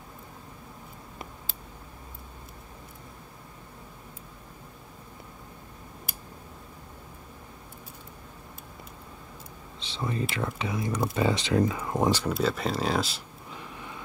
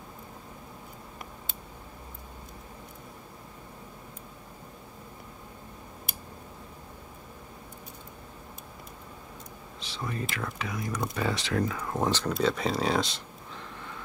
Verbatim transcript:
So you drop down, you little bastard. One's going to be a pain in the ass.